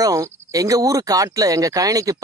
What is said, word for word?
எங்க ஊரு காட்டுல எங்க கழனிக்கு